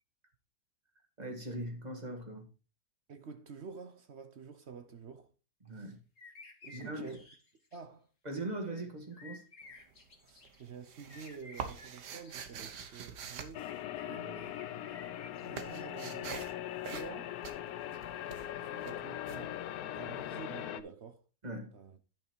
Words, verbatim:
Allez Thierry, comment ça va frérot? Écoute, toujours, hein, ça va toujours, ça va toujours. Ouais. J'ai Écoute, un... j'ai... Ah, Vas-y, non, vas-y, continue, commence. j'ai un sujet euh, intéressant de te parler. Toi, tu as, tu as mangé beaucoup, d'accord? Ouais.